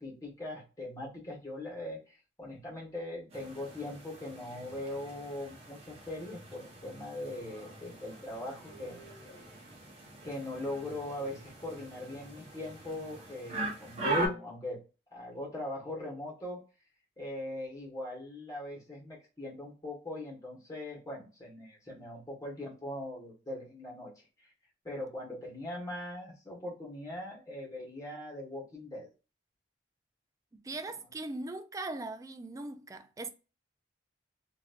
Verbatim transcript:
típicas temáticas. Yo la, eh, honestamente tengo tiempo que no veo muchas series por el tema de- de- del trabajo que, que no logro a veces coordinar bien mis tiempos, eh, como, como aunque hago trabajo remoto, eh, igual a veces me extiendo un poco y entonces, bueno, se me, se me va un poco el tiempo de- en la noche. Pero cuando tenía más oportunidad, eh, veía The Walking Dead. Vieras que nunca la vi, nunca. Es